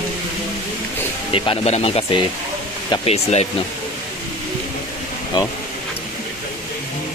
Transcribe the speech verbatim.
Eh, paano ba naman kasi, kape is life, no? Oh.